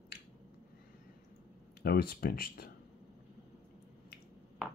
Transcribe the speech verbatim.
Now it's pinched.